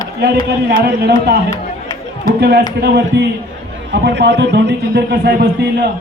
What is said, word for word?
या ठिकाणी नारळ लढवता आहे. मुख्य व्यासपीठावरती आपण पाहतो धोंडी चिंचरकर साहेब असतील.